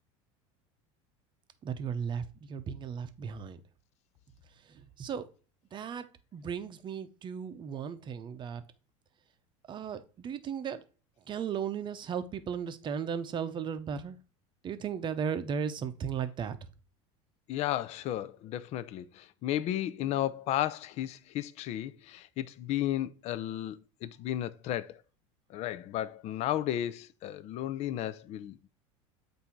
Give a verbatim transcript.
that you are left, you're being left behind. So that brings me to one thing that, uh, do you think that can loneliness help people understand themselves a little better? Do you think that there there is something like that? Yeah, sure, definitely. Maybe in our past his history, it's been a l- it's been a threat, right? But nowadays, uh, loneliness will